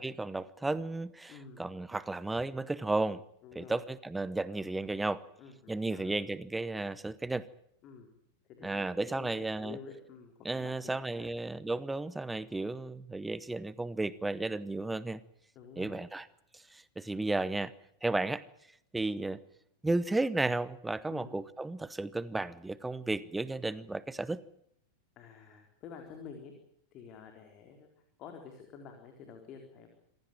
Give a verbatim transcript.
khi còn độc thân, Ừm, còn hoặc là mới mới kết hôn đúng thì tốt rồi. nhất là nên dành nhiều thời gian cho nhau, Ừm hứm. dành nhiều thời gian cho những cái, a, sở thích cá nhân. Ừm, thì đấy là À, để sau cái này, à, mục tiêu đấy, ừm, của các bạn ờ, sau này, ờ đúng, đúng, sau này, kiểu, thời gian sẽ dành cho công việc và gia đình nhiều hơn ha. Đúng Hiểu rồi. bạn rồi. Vậy thì bây giờ nha, theo bạn á, thì, ờ, như thế nào là có một Ừm. cuộc sống thật sự cân bằng giữa công việc, giữa gia đình và cái sở thích? À, với bản thân mình ấy, thì, à, để có được cái sự cân bằng ấy thì đầu tiên phải